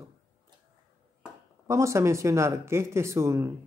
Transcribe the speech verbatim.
Vamos a mencionar que este es un